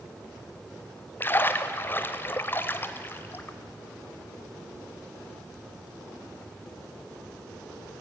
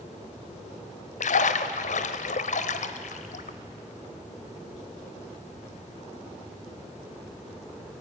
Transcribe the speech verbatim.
(no speech)